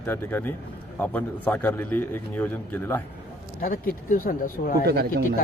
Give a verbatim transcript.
त्या ठिकाणी आपण साकारलेली एक नियोजन केलेलं आहे. आता किती दिवसांचा सोहळा